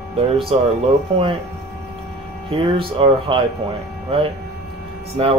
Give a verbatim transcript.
There's our low point. Here's our high point, right? So now